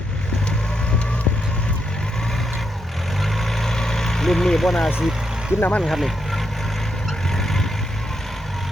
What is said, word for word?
รุ่นนี้บ่น่าสิกินน้ำมันครับนี่